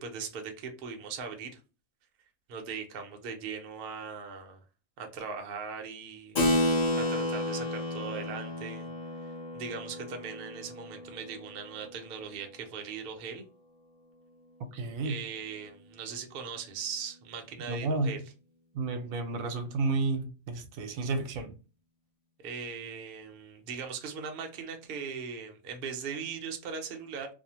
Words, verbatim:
pues después de que pudimos abrir, nos dedicamos de lleno a, a trabajar y a tratar de sacar todo adelante. Digamos que también en ese momento me llegó una nueva tecnología que fue el hidrogel. Ok. Eh, no sé si conoces, máquina de No, hidrogel. me, me, me resulta muy, este, ciencia ficción. Eh, digamos que es una máquina que en vez de vidrios para celular,